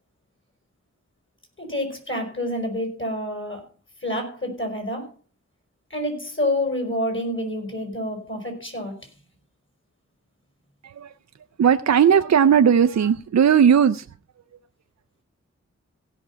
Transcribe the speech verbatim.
It takes practice and a bit uh, luck with the weather, and it's so rewarding when you get the perfect shot. What kind of camera do you see? Do you use?